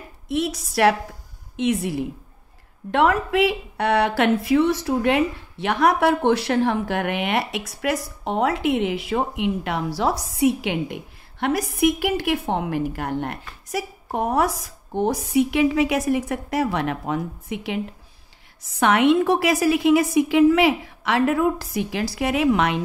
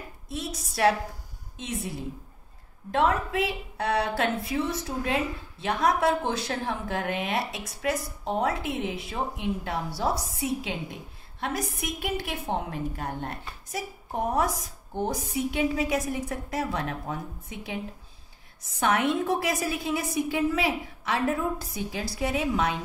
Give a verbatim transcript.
each step easily. Don't be uh, confused student. यहाँ पर question हम कर रहे हैं express all T ratio in terms of secant A. हमें सीकेंट के फॉर्म में निकालना है. जैसे कॉस को सीकेंट में कैसे लिख सकते हैं, वन अपॉन सीकेंट. साइन को कैसे लिखेंगे सीकेंट में, अंडर रूट सीकेंट स्क्वायर ए माइनस